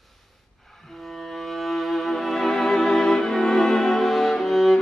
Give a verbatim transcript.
(no speech)